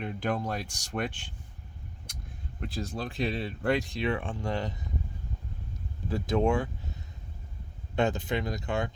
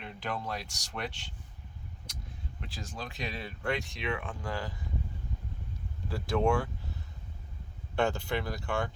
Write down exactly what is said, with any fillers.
dome light switch, which is located right here on the the door, uh, the frame of the car.